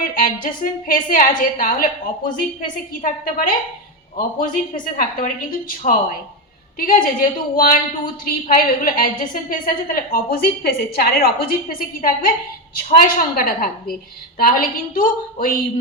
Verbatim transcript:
Adjacent ফেসে আছে, তাহলে অপোজিট ফেসে কি থাকতে পারে? অপোজিট ফেসে থাকতে পারে কিন্তু ছয়। ঠিক আছে, যেহেতু ওয়ান টু থ্রি ফাইভ এগুলো অ্যাডজেসেন্ট ফেসে আছে, তাহলে অপোজিট ফেসে চারের অপোজিট ফেসে কি থাকবে? ছয় সংখ্যাটা থাকবে। তাহলে কিন্তু ওই